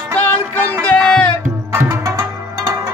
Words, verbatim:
(no speech)